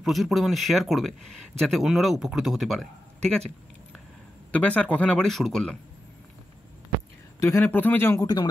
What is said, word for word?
প্রচুর পরিমাণে শেয়ার করবে যাতে অন্যরা উপকৃত হতে পারে। ঠিক আছে, তো ব্যাস আর কথা না বাড়ি শুরু করলাম। তো এখানে প্রথমে যে অঙ্কটি তোমরা